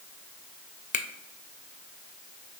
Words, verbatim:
(no speech)